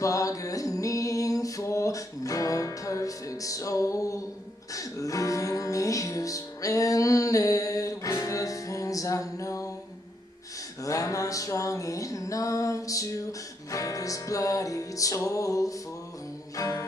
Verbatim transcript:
bargaining for your perfect soul, leaving me here surrendered with the things I know. Am I strong enough to make this bloody toll for you?